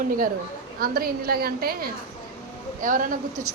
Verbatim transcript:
గారు అందరూ ఇన్నిలాగంటే ఎవరైనా గుర్తించు